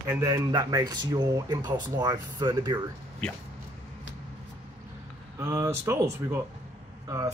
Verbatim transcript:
and then that makes your Impulse live for Nibiru. Yeah. Uh, spells, we've got uh,